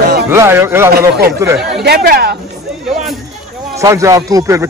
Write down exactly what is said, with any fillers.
Lie, you have no come today. Deborah. Sandra have two paid.